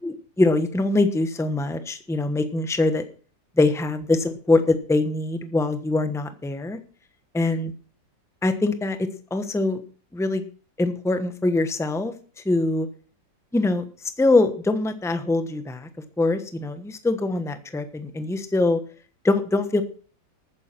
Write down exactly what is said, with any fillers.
y you know, you can only do so much, you know, making sure that they have the support that they need while you are not there, and I think that it's also really important for yourself to, you know, still don't let that hold you back, of course, you know, you still go on that trip and and you still don't don't feel